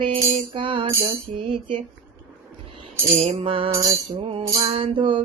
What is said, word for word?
એકાદશી છે એમાં શું વાંધો